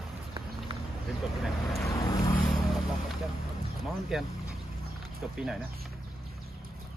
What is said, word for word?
เรียนจบที่ไหนมอขอนแก่นมอขอนแก่นจบปีไหนนะ